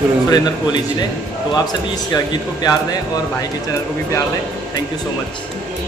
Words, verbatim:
सुरेंद्र कोहली जी ने। तो आप सभी इस गीत को प्यार दें और भाई के चैनल को भी प्यार दें। Thank you so much.